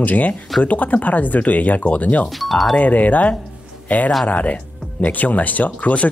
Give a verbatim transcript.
중에 그 똑같은 파라지들도 얘기할 거거든요. 알엘엘알, 엘알알엘. 네, 기억나시죠? 그것을